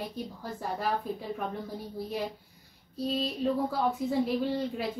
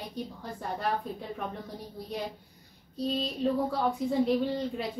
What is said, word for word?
कि बहुत ज़्यादा फेटल प्रॉब्लम बनी हुई है कि लोगों का ऑक्सीजन लेवल ग्रेजुअली